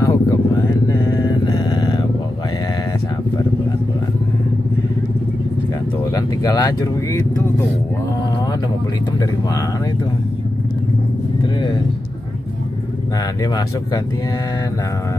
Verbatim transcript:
Mau kemana? Nah, pokoknya sabar pelan-pelan. Sekarang tuh kan tiga lajur begitu tuh. Wah, ada mobil hitam dari mana itu? Terus, nah dia masuk gantian. Nah.